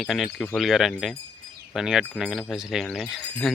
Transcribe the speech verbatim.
ఇక నెట్కి full guarantee పని కట్టుకున్నాకనే పైసలు వేయండి.